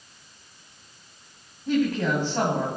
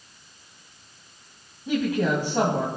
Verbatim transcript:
He began somewhat